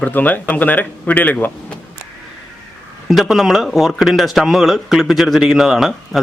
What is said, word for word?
പ്പെടുത്തുന്നത്. നമുക്ക് നേരെ വീഡിയോയിലേക്ക് പോകാം. ഇതിപ്പോൾ നമ്മൾ ഓർക്കിഡിൻ്റെ സ്റ്റമ്മുകൾ കിളിപ്പിച്ചെടുത്തിരിക്കുന്നതാണ്.